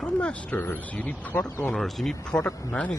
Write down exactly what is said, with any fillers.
Scrum Masters, you need product owners, you need product managers.